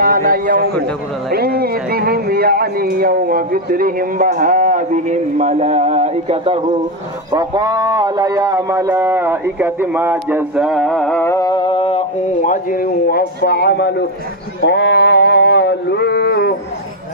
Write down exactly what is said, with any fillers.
يعني يوم فطرهم وهابهم ملائكته وقال يا ملائكة ما جزاء أجر وفى عمله قالوا